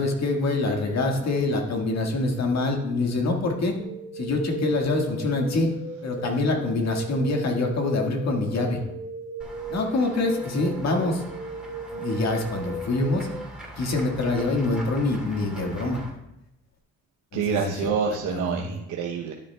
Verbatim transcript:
¿Sabes qué, güey? La regaste, la combinación está mal. Me dice, no, ¿por qué? Si yo chequé, las llaves funcionan, sí, pero también la combinación vieja, yo acabo de abrir con mi llave. No, ¿cómo crees? Sí, vamos. Y ya es cuando fuimos, quise meter la llave y no entró ni, ni de broma. Qué gracioso, ¿no? Increíble.